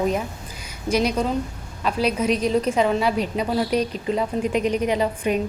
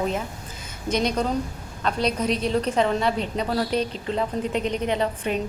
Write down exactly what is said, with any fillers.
जाऊया, जेणेकरून आपले घरी गेलो की सर्वांना भेटणं पण होते. किट्टूला पण तिथे गेले की त्याला फ्रेंड